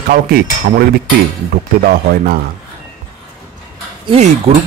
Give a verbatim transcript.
কাউকে খামারের ভিতরে ঢুকতে দেওয়া হয় না। এই গরু